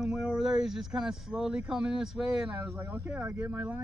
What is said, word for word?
Way over there, he's just kind of slowly coming this way, and I was like, okay, I'll get my line.